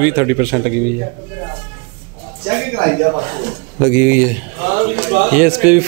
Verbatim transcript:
भी thirty percent लगी हुई है लगी हुई है ये इस पे भी